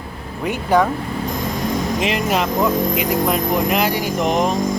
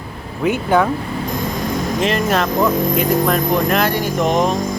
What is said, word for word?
Wait lang. Ngayon nga po, titikman po natin itong